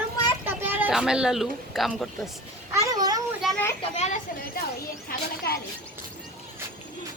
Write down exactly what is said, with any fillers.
কামের লালু কাম করতেছে।